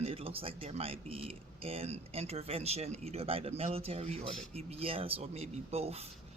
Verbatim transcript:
it looks like there might be an intervention either by the military or the P B S or maybe both.